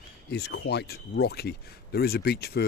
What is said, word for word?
is quite rocky. There is a beach further